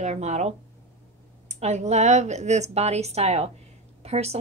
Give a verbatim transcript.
model. I love this body style. Personally,